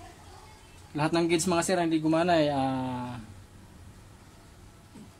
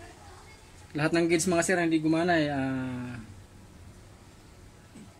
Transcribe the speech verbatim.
Lahat ng gauge mga sir hindi gumana eh. Uh,